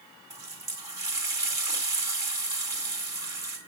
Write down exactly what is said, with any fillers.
(no speech)